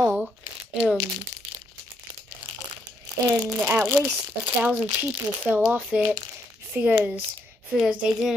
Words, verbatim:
Um, and at least a thousand people fell off it because because they didn't